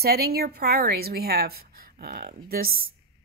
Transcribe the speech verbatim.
setting your priorities. We have uh, this